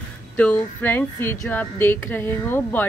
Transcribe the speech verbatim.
तो फ्रेंड्स, ये जो आप देख रहे हो